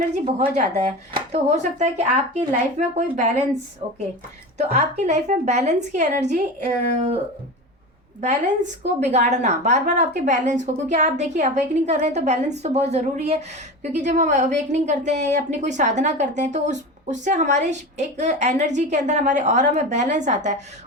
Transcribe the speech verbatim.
energy बहुत ज़्यादा है, तो हो सकता है कि आपकी लाइफ में कोई बैलेंस, ओके तो आपकी लाइफ में बैलेंस की एनर्जी, बैलेंस को बिगाड़ना, बार बार आपके बैलेंस को, क्योंकि आप देखिए अवेकनिंग कर रहे हैं तो बैलेंस तो बहुत ज़रूरी है, क्योंकि जब हम अवेकनिंग करते हैं या अपनी कोई साधना करते हैं तो उस उससे हमारे एक एनर्जी के अंदर, हमारे ऑरा में बैलेंस आता है,